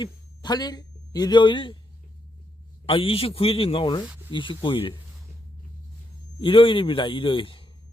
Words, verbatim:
이십팔 일 일요일, 아 이십구 일인가 오늘? 이십구 일 일요일입니다. 일요일.